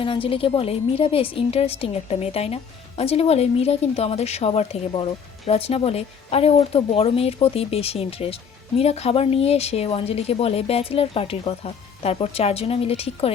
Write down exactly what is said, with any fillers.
অঞ্জলিকে বলে, মীরা বেশ ইন্টারেস্টিং একটা মেয়ে, তাই না? অঞ্জলি বলে, মীরা কিন্তু আমাদের সবার থেকে বড়। রচনা বলে, আরে ওর তো বড় মেয়ের প্রতি বেশি ইন্টারেস্ট। মীরা খাবার নিয়ে এসে অঞ্জলিকে বলে ব্যাচেলার পার্টির কথা। তারপর চারজনা মিলে ঠিক করে